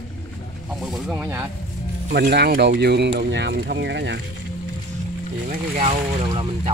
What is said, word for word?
Không bự bự không cả nhà. Mình ăn đồ vườn, đồ nhà mình không nha cả nhà. Vì mấy cái rau đồ là mình trồng